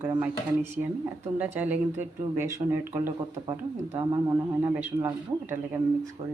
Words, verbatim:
করে মাইখা নিছি আমি। আর তোমরা চাইলে কিন্তু একটু বেসন এড করলে করতে পারো, কিন্তু আমার মনে হয় না বেসন লাগবে, এটা লেগে আমি মিক্স করে